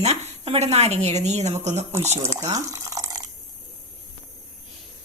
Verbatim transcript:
നമ്മുടെ നാരങ്ങയുടെ നീര് നമുക്കൊന്ന് ഒഴിച്ചു കൊടുക്കാം.